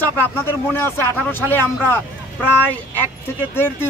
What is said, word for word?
আপনাদের মনে আছে আঠারো সালে আমরা প্রায় এক থেকে দেড় দিন